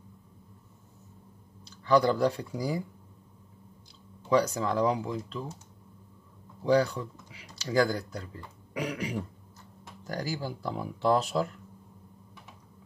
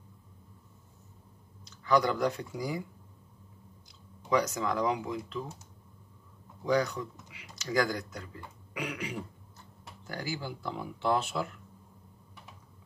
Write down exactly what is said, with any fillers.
هضرب ده في اتنين واقسم على واحد فاصلة اتنين واخد الجذر التربيعي تقريبا تمنتاشر